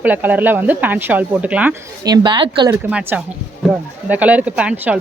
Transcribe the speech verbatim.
கலரில் வந்து pant shawl போட்டுக்கலாம். என் பேக் கலருக்கு மேட்ச் ஆகும். இந்த கலருக்கு பேண்ட் ஷால்